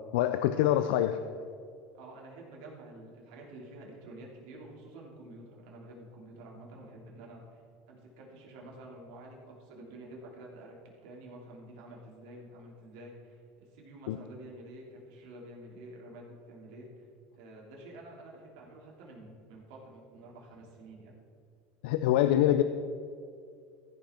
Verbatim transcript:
كنت كده وانا صغير. اه انا احب اجمع ال- الحاجات اللي فيها الكترونيات كتير، وخصوصا الكمبيوتر. انا بحب الكمبيوتر عامه، وبحب ان انا امسك كارت الشاشه مثلا والمعالج، افصل الدنيا دي، وبعد كده ابدا اركب تاني وافهم دي اتعملت ازاي ودي اتعملت ازاي. السي بي يو مثلا ده بيعمل ايه، كارت الشاشه ده بيعمل ايه، الرامات دي بتعمل ايه. آه، ده شيء انا انا بحب اعمله حتى من من فتره، ممكن من اربع خمس سنين يعني. هوايه جميله جدا.